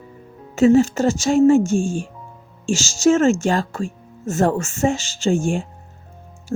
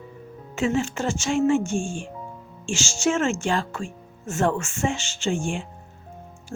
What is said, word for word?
Ти не втрачай надії і щиро дякуй за усе, що є.